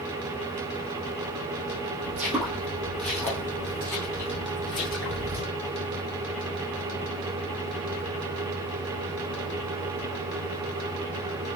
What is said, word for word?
(no speech)